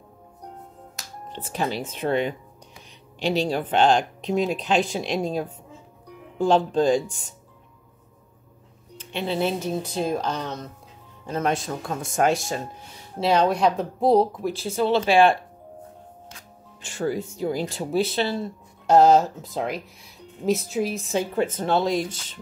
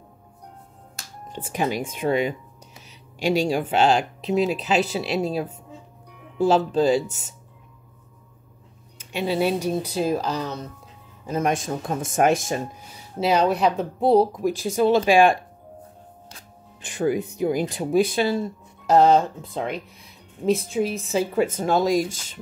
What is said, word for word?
It's coming through. Ending of uh, communication, ending of lovebirds, and an ending to um, an emotional conversation. Now we have the book, which is all about truth, your intuition, uh, I'm sorry, mystery, secrets, knowledge,